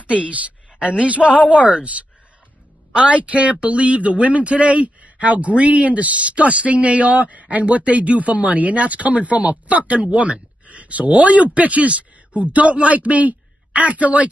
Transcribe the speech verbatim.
these, and these were her words. I can't believe the women today, how greedy and disgusting they are, and what they do for money. And that's coming from a fucking woman. So all you bitches who don't like me, acting like